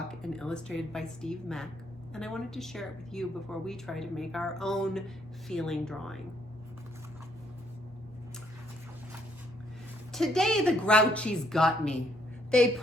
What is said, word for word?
and illustrated by Steve Mack, and I wanted to share it with you before we try to make our own feeling drawing. Today the Grouchies got me. They